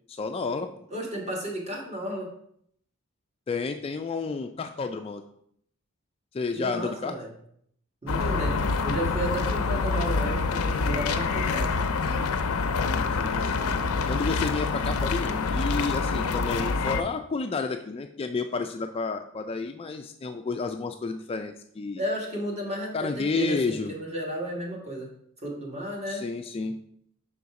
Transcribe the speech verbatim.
Só na hora. Hoje tem passeio de carro na hora. Tem, tem um, um cartódromo. Você Que já andou de massa, carro? velho. Nunca andei. Eu já fui até pro Pantanal, velho. Agora pra Campos. Quando você vier pra cá, pode vir. E assim, também, fora a culinária daqui, né? Que é meio parecida com a, com a daí, mas tem alguma coisa- algumas coisas diferentes É, que. eu acho que muda mais é tempero, assim, Caranguejo, porque no geral é a mesma coisa. Fruto do mar, né? sim, sim.